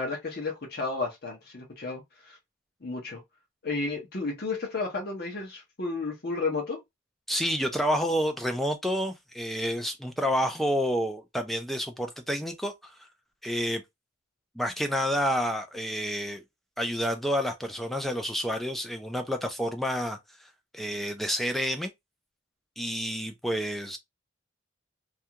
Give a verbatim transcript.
La verdad es que sí lo he escuchado bastante, sí lo he escuchado mucho. ¿Y tú, y tú estás trabajando, me dices, full, full remoto? Sí, yo trabajo remoto, eh, es un trabajo también de soporte técnico, eh, más que nada eh, ayudando a las personas y a los usuarios en una plataforma eh, de C R M y pues